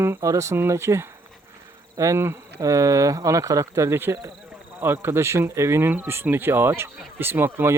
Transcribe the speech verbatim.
arasındaki en e, ana karakterdeki arkadaşın evinin üstündeki ağaç. İsmi aklıma